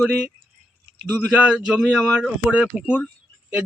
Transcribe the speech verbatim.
করি দু বিঘা জমি আমার ওপরে পুকুর